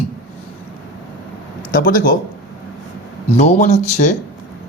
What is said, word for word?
তারপর দেখো নৌ মানে হচ্ছে